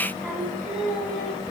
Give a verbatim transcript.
(no speech)